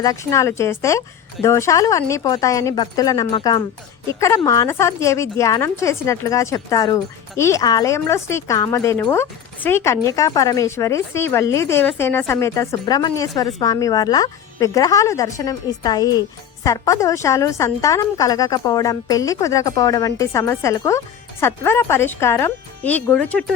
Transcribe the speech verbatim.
ప్రదక్షిణాలు చేస్తే దోషాలు అన్నీ పోతాయని భక్తుల నమ్మకం. ఇక్కడ మానసాదేవి ధ్యానం చేసినట్లుగా చెప్తారు. ఈ ఆలయంలో శ్రీ కామధేనువు, శ్రీ కన్యకా పరమేశ్వరి, శ్రీ వల్లీ దేవసేన సమేత సుబ్రహ్మణ్యేశ్వర స్వామి వార్ల విగ్రహాలు దర్శనం ఇస్తాయి. సర్పదోషాలు, సంతానం కలగకపోవడం, పెళ్లి కుదరకపోవడం వంటి సమస్యలకు సత్వర పరిష్కారం ఈ గుడి చుట్టూ